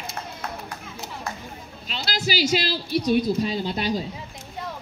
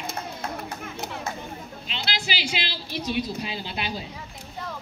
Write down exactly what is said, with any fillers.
好，那所以现在要一组一组拍了吗？待会。